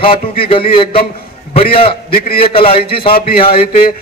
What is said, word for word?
खाटू की गली एकदम बढ़िया दिख रही है। कल आई जी साहब भी यहाँ आए थे।